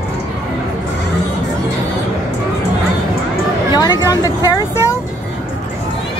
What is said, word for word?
You want to get on the carousel?